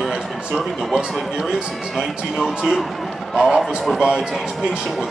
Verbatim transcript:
I've been serving the Westlake area since nineteen oh two. Our office provides each patient with